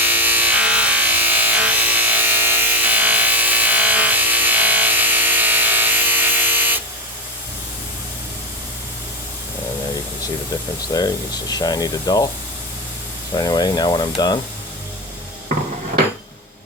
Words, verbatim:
And there you can see the difference there. It's a shiny to dull. So anyway, now when I'm done,